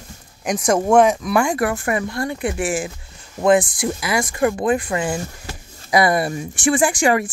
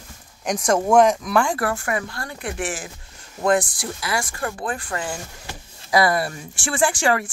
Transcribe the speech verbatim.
And so what my girlfriend Monica did was to ask her boyfriend. Um, she was actually already